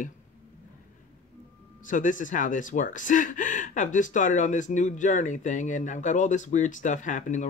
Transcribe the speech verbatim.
So this is how this works. I've just started on this new journey thing, and I've got all this weird stuff happening